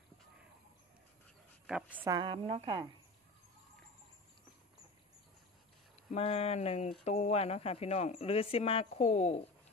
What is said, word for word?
กับสามเนาะค่ะมาหนึ่งตัวเนาะค่ะพี่น้องหรือสิมาคู่